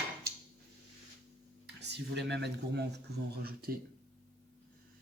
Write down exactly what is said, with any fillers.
Si vous voulez même être gourmand, vous pouvez en rajouter